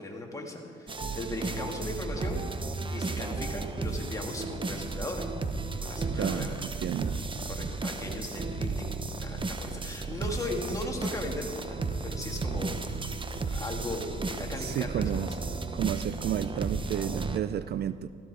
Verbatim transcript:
en una póliza. Les verificamos una información y si califican, los enviamos con una aseguradora. Aseguradora. Correcto, para que ellos te envíen la póliza. No, soy, no nos toca vender, pero sí es como algo a calificar. Sí, como, como hacer como el trámite de acercamiento.